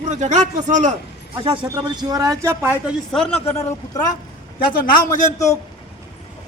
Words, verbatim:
पूर्ण जगात पसरवलं अशा छत्रपती शिवरायांच्या पायथ्याची सर न करणारा कुत्रा, त्याचं नाव म्हणजे तो